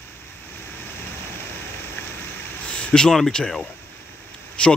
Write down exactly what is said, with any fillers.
This is Lonnie McTeo.